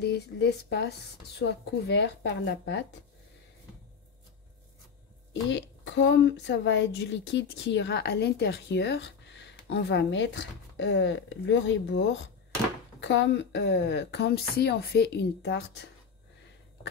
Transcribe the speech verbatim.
l'espace soit couvert par la pâte. Et comme ça va être du liquide qui ira à l'intérieur, on va mettre euh, le rebord comme, euh, comme si on fait une tarte.